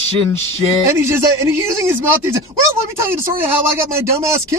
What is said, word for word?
shit. And he's just like, and he's using his mouth. He's like, well, let me tell you the story of how I got my dumbass killed.